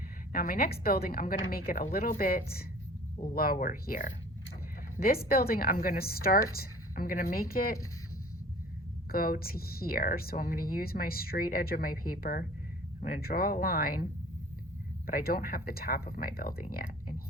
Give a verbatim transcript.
Now my next building, I'm gonna make it a little bit lower here. This building, I'm gonna start, I'm gonna make it go to here. So I'm gonna use my straight edge of my paper. I'm gonna draw a line, but I don't have the top of my building yet. And